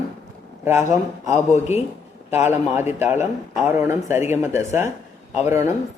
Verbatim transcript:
ராகம் ஆபோகி, தாளம் ஆதி தாளம், ஆரோணம் சரிகம தசா, அவரோணம்